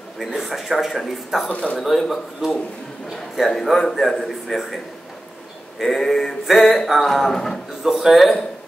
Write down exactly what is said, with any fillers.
ואין לי חשש שאני אפתח אותה ולא יהיה בה כלום, כי אני לא יודע את זה לפני כן. והזוכה